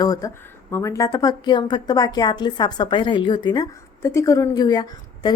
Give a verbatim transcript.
होतं. मग म्हटलं आता फक्त फक्त बाकी आतली साफसफाई राहिली होती ना, तर ती करून घेऊया. तर